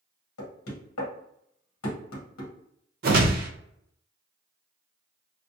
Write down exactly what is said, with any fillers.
(no speech)